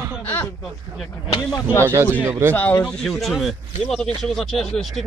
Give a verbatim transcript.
Nie ma to, uwaga, dzień dobry. Całe się uczymy. Nie ma to większego znaczenia, że to jest szczyt.